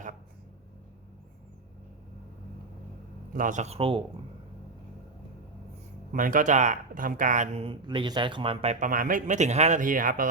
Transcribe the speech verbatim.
ครับรอสักครู่มันก็จะทำการรีเซ็ตของมันไปประมาณไม่ไม่ถึงห้านาทีครับ